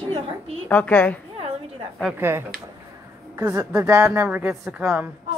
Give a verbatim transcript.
Show me the heartbeat. Okay. Yeah, let me do that for you. Okay. Because the dad never gets to come. Oh.